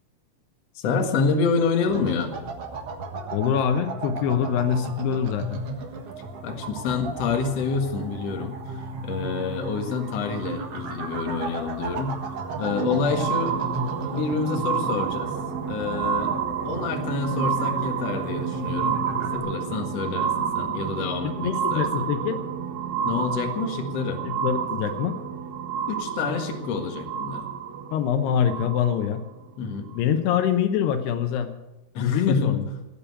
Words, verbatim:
Serhat senle bir oyun oynayalım mı ya? Olur abi. Çok iyi olur. Ben de sıkılıyordum zaten. Bak şimdi sen tarih seviyorsun biliyorum. Ee, o yüzden tarihle ilgili bir oyun oynayalım diyorum. Ee, olay şu, birbirimize soru soracağız. Ee, onar tane sorsak yeter diye düşünüyorum. Sıkılırsan söylersin sen ya da devam Ne etmek olacak mı istersen. peki? Ne olacak mı? Şıkları. Çocuklar olacak mı? Üç tane şıkkı olacak bunların. Tamam harika bana uyar. Hı hı. Benim tarihim iyidir bak yalnız ha. Üzülme sonra.